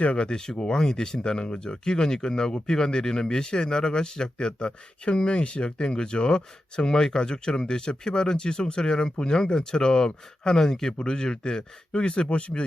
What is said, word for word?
메시아가 되시고 왕이 되신다는 거죠. 기근이 끝나고 비가 내리는 메시아의 나라가 시작되었다. 혁명이 시작된 거죠. 성막의 가죽처럼 되셔 피 바른 지성소리 하는 분향단처럼 하나님께 부르짖을 때 여기서 보시면